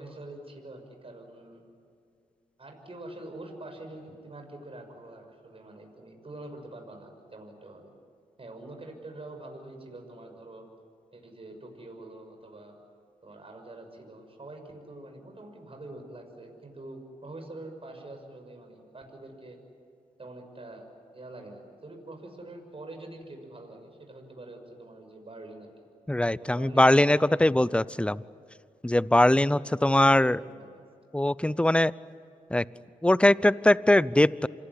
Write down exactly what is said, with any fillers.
বছর ছিল আর কি, কারণ আর কেউ আসলে ওর পাশে যদি তুমি আর কেউ রাখো আসলে মানে তুমি তুলনা করতে পারবা না তেমন একটা ভাবে। হ্যাঁ, অন্য ক্যারেক্টাররাও ভালোই ছিল, তোমার ধরো এই যে টোকিও বলো অথবা তোমার আরো যারা ছিল সবাই কিন্তু মানে মোটামুটি ভালোই লাগছে, কিন্তু প্রফেসরের পাশে আসলে মানে বাকিদেরকে তেমন একটা ইয়া লাগে না। তবে প্রফেসরের পরে যদি কে ভালো লাগে সেটা হতে পারে হচ্ছে তোমার ওই যে বার্লিন আর কি। রাইট, আমি বার্লিনের কথাটাই বলতে চাচ্ছিলাম, যে বার্লিন হচ্ছে তোমার, ও কিন্তু মানে আহ, ওর ক্যারেক্টারটা একটা ডেপথ